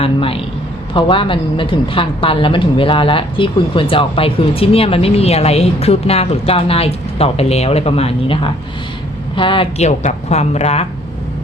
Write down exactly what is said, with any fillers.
งานใหม่เพราะว่ามันมันถึงทางตันแล้วมันถึงเวลาแล้วที่คุณควรจะออกไปคือที่เนี่ยมันไม่มีอะไรให้คืบหน้าหรือก้าวหน้าต่อไปแล้วอะไรประมาณนี้นะคะถ้าเกี่ยวกับความรัก